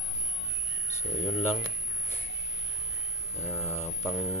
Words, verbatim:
So yun lang. Uh, pang